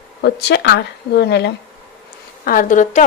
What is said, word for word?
হচ্ছে আর ধরে নিলাম, আর দূরত্বে